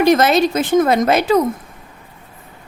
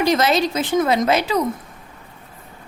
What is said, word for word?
Divide equation one by two.